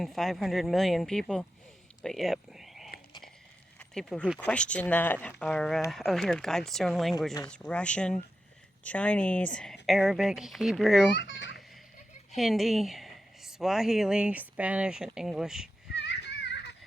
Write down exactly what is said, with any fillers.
five hundred million people, but yep, people who question that are, uh, oh here, Guidestone languages, Russian, Chinese, Arabic, Hebrew, Hindi, Swahili, Spanish, and English.